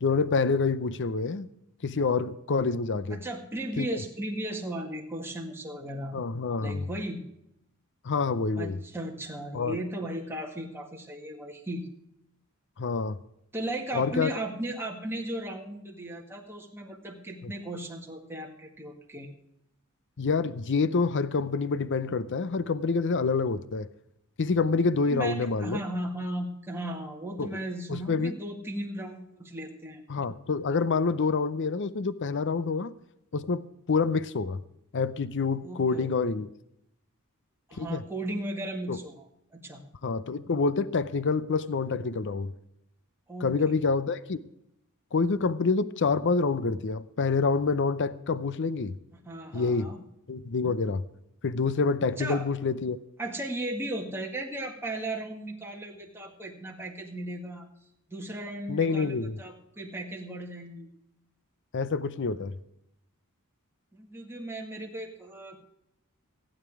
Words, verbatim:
जो उन्होंने पहले का भी पूछे हुए हैं किसी और कॉलेज में जाके। अच्छा, ठीक है। प्रीवियस प्रीवियस वाले क्वेश्चंस वगैरह, हाँ हाँ लाइक हाँ। वही। हाँ हाँ वही वही। अच्छा अच्छा, ये और तो भाई काफी काफी सही है भाई। हाँ। तो लाइक और क्या। आपने आपने आपने जो राउंड दिया था तो उसमें मतलब कितने क्वेश्चंस होते हैं एप्टीट्यूड के? यार ये तो हर कंपनी पर डिपेंड करता है, हर कंपनी का जैसे अलग अलग होता है। किसी कंपनी के दो ही राउंड है मैंने, मान लो। हाँ हाँ हाँ हाँ हाँ, वो तो तो मैं सुना उसमें हूँ कि भी, दो तीन राउंड कुछ लेते हैं। हाँ तो अगर मान लो दो राउंड भी है ना, तो उसमें जो पहला राउंड होगा उसमें पूरा मिक्स होगा, एप्टीट्यूड वो कोडिंग और इंग्लिश। ठीक हाँ, है। कोडिंग वगैरह तो मिक्स होगा। अच्छा। हाँ, तो इसको बोलते हैं technical plus non technical round. कभी ओके। कभी क्या होता है कि कोई कोई कंपनी तो चार पांच राउंड करती है। पहले राउंड में नॉन टेक का पूछ लेंगी, हाँ हाँ यही हाँ। रीजनिंग वगैरह। फिर दूसरे में अच्छा टेक्निकल पूछ लेती है। अच्छा, ये भी होता है क्या कि आप पहला राउंड निकालोगे तो आपको इतना पैकेज मिलेगा, दूसरा राउंड नहीं नहीं निकालोगे तो नहीं, आपके पैकेज बढ़ जाएंगे? ऐसा कुछ नहीं होता है। क्योंकि मैं मेरे को एक